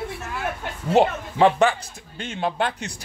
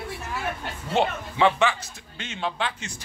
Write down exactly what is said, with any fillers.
What? My back's... B, my back is...